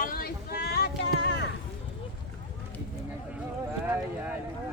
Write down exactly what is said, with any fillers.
อร่อยจ้า